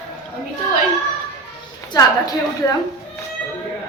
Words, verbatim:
আমি তো ওই চাটা খেয়ে উঠলাম,